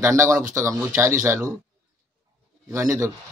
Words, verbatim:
దండగమన పుస్తకములు, చాలీసాలు ఇవన్నీ దొరుకుతాయి.